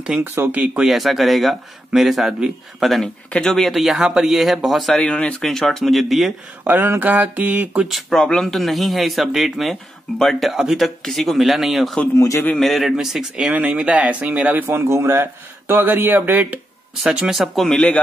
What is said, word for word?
Think so कि कोई ऐसा करेगा मेरे साथ भी, पता नहीं, खैर जो भी है। तो यहाँ पर ये है, बहुत सारे इन्होंने स्क्रीनशॉट्स मुझे दिए और इन्होंने कहा कि कुछ प्रॉब्लम तो नहीं है इस अपडेट में, बट अभी तक किसी को मिला नहीं है। खुद मुझे भी मेरे रेडमी सिक्स ए में नहीं मिला है, ऐसे ही मेरा भी फोन घूम रहा है। तो अगर ये अपडेट सच में सबको मिलेगा